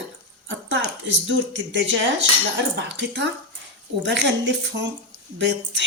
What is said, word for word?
قطعت صدورة الدجاج لأربع قطع وبغلفهم بالطحين.